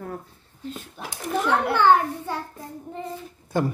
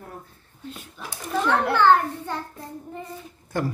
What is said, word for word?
Şöyle. Babam vardı zaten. Tamam.